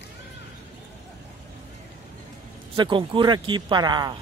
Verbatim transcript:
se concurre aquí para